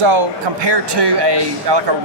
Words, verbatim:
So compared to a like a